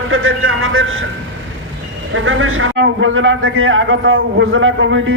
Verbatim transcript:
আমাদের উপজেলা থেকে আগত উপজেলা কমিটি